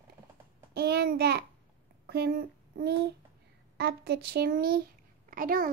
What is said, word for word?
and that chimney up the chimney. I don't